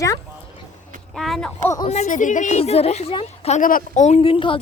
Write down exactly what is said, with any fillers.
Yani onunla bir sürü video atacağım. Kanka bak on gün kalacak.